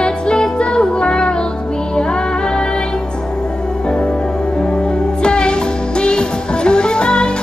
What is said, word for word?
Let's leave the world behind. Take me through the night.